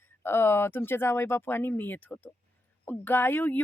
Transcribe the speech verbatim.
अ, तुमचे जावई बापू आणि मी येत होतो. गायब